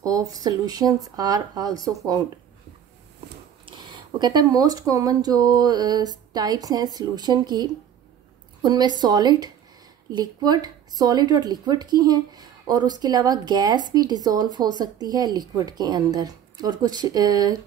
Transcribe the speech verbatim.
of solutions are also found. वो कहता है मोस्ट कॉमन जो टाइप्स हैं सोल्यूशन की, उनमें सॉलिड, लिक्विड, सॉलिड और लिक्विड की हैं, और उसके अलावा गैस भी डिज़ोल्व हो सकती है लिक्विड के अंदर, और कुछ